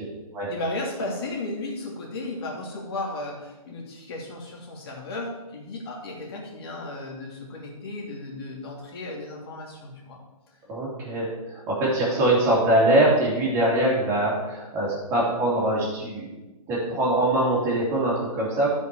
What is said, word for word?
Ouais. Il va rien se passer, mais lui, de son côté, il va recevoir, heu, une notification sur son serveur qui lui dit: «Ah, il y a quelqu'un qui vient, heu, de se connecter, de de d'entrer, heu, des informations», tu vois? OK. En fait, il reçoit une sorte d'alerte et lui derrière il va, heu, s pas prendre, heu, je tu peut-être prendre en main mon téléphone, un truc comme ça?